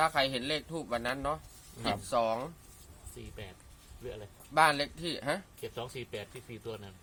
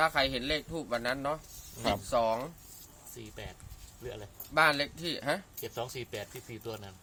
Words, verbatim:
ถ้าใครเห็นเลขทูบวันนั้นเนาะครับสองสี่แปดหรืออะไรบ้านเลขที่ฮะเจ็ดสองสี่แปดที่สี่ตัวนั้น